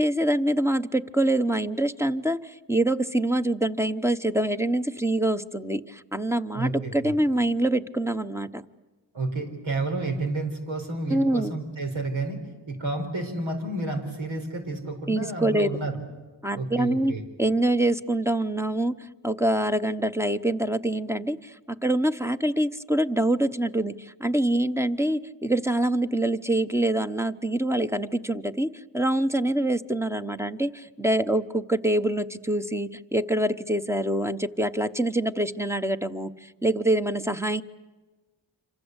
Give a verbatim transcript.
చేసేదాని మీద మాది పెట్టుకోలేదు. మా ఇంట్రెస్ట్ అంతా ఏదో ఒక సినిమా చూద్దాం, టైమ్ పాస్ చేద్దాం, అటెండెన్స్ ఫ్రీగా వస్తుంది అన్న ఓకే. మాటొక్కటే మేము మైండ్‌లో పెట్టుకున్నామనమాట. ఓకే. కేవలం అటెండెన్స్ కోసం వీటి హ్మ్. కోసం చేశారు గానీ, ఈ కాంపిటీషన్ మాత్రం మీరంత సీరియస్‌గా తీసుకోకుండా అందులో తీసుకోలేదు. ఉన్నారు. ఓకే. అట్లని ఓకే. ఎంజాయ్ చేసుకుంటా ఉన్నాము. ఒక అరగంట అట్లా అయిపోయిన తర్వాత ఏంటంటే, అక్కడున్న ఫ్యాకల్టీస్ కూడా డౌటొచ్చినట్టుంది. అంటే ఏంటంటే, ఇక్కడ చాలామంది పిల్లలు చేయట్లేదు అన్న తీరు వాళ్ళకి కనిపిచ్చుంటది. రౌండ్స్ అనేది వేస్తున్నారనమాట. అంటే డై ఒక్కొక్క టేబుల్‌నొచ్చి చూసి, ఎక్కడి వరకు చేశారు అని చెప్పి అట్లా చిన్న చిన్న ప్రశ్నలు అడగటము, లేకపోతే ఏమన్నా సహాయం